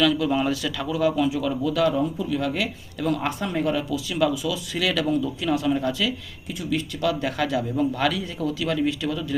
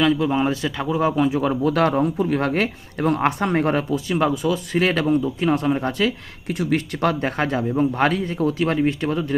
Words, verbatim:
দিনাজপুর বাংলাদেশের ঠাকুরগাঁও, পঞ্চগড়, বোদা, রংপুর বিভাগে এবং আসাম, মেঘালয়ের পশ্চিমবঙ্গ সহ সিলেট এবং দক্ষিণ আসামের কাছে কিছু বৃষ্টিপাত দেখা যাবে এবং ভারী থেকে অতি ভারী বৃষ্টিপাত